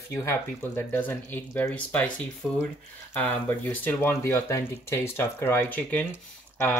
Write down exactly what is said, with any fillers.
If you have people that doesn't eat very spicy food, um, but you still want the authentic taste of Karai chicken, uh,